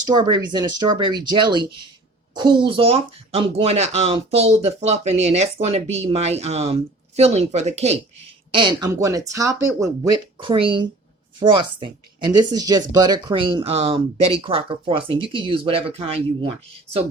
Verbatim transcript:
strawberries in a strawberry jelly cools off, I'm going to um, fold the fluff in there, and that's going to be my um, filling for the cake. And I'm going to top it with whipped cream frosting. And this is just buttercream um, Betty Crocker frosting. You can use whatever kind you want. So